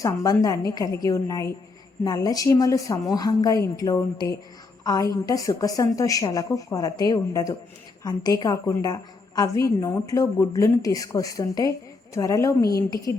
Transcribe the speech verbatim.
సంబంధాన్ని కలిగి ఉన్నాయి. నల్ల చీమలు సమూహంగా ఇంట్లో ఉంటే ఆ ఇంట సుఖ సంతోషాలకు కొరతే ఉండదు. అంతేకాకుండా అవి నోట్లో గుడ్లను తీసుకొస్తుంటే త్వరలో మీ ఇంటికి